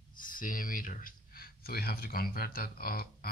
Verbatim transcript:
centimeters. So we have to convert that all